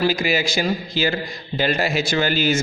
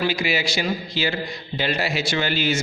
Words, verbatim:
thermodynamic reaction, here delta H value is